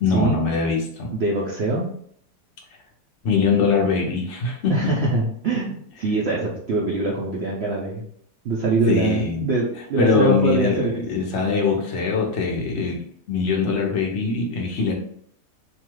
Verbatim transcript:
No, no me la he visto. de boxeo. Million Dollar Baby. Sí, esa, ese tipo de películas como que te dan ganas de, de salir de la, Sí, de, de la pero selva podría ser mire, difícil. esa de boxeo, te, eh, Million Dollar Baby, eh, Gillette.